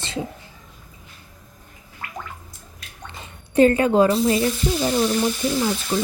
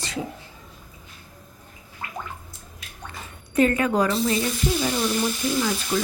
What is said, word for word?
তেলটা গরম হয়ে গেছে, এবার ওর মধ্যেই মাছগুলো